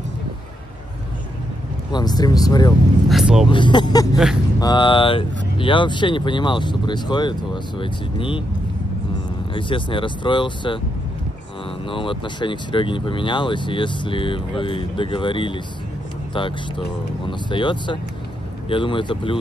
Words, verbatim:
Ладно, стрим не смотрел. Слава богу. Я вообще не понимал, что происходит у вас в эти дни. Естественно, я расстроился, но отношение к Сереге не поменялось. И если вы договорились так, что он остается, я думаю, это плюс.